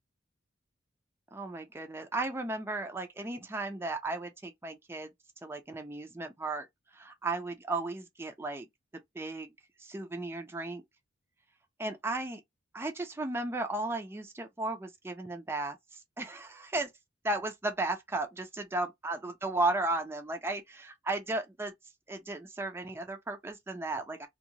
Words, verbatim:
Oh my goodness. I remember, like, anytime that I would take my kids to, like, an amusement park, I would always get, like, the big souvenir drink, and I I just remember all I used it for was giving them baths. It's that was the bath cup just to dump, uh, the the water on them, like, I I don't that's it didn't serve any other purpose than that, like, I